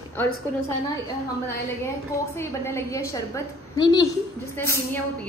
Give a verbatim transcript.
और इसको जो सा ना हम बनाने लगे हैं, कोक से ही बनने लगी है शरबत। नहीं नहीं जिसने पीनी है वो पिए।